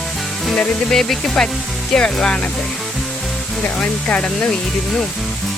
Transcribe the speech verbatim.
എന്താ പറയുക, ഇത് ബേബിക്ക് പറ്റിയ വെള്ളമാണത്. അവൻ കടന്നു ഇരുന്നു